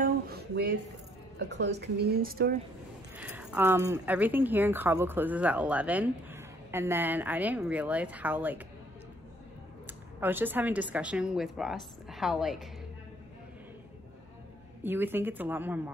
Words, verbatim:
with a closed convenience store. Um, everything here in Cabo closes at eleven, and then I didn't realize how like, I was just having discussion with Ross, how like, you would think it's a lot more modern.